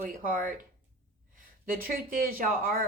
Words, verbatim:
sweetheart. The truth is, y'all are